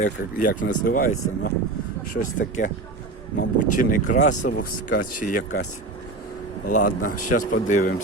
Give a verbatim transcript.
Як, як називається, ну, щось таке, мабуть, чи не Красовська, чи якась. Ладно, зараз подивимось.